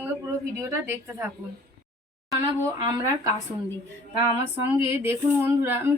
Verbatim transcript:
পুরো ভিডিওটা দেখতে থাকুন। বানাবো আমড়ার কাসুন্দি। তা আমার সঙ্গে দেখুন বন্ধুরা, আমি